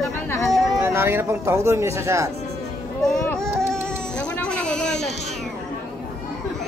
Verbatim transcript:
Naringin na pong tahu doon, minsan sa